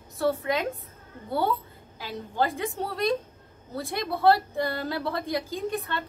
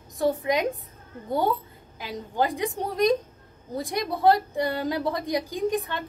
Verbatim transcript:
So friends, go and watch this movie. मुझे बहुत uh, मैं बहुत यकीन के साथ